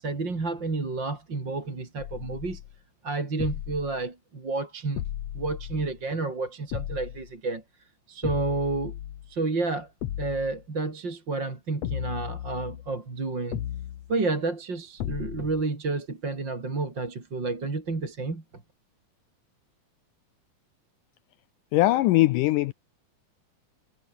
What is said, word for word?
I didn't have any love involved in this type of movies, I didn't feel like watching watching it again or watching something like this again. So so yeah, uh, that's just what I'm thinking uh, of of doing. But yeah, that's just r- really just depending of the mood that you feel like. Don't you think the same? Yeah, maybe, maybe.